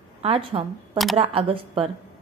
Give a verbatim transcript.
आज हम पंद्रह अगस्त पर